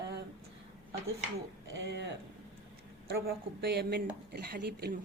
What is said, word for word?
اضيف له ربع كوبايه من الحليب المكثف.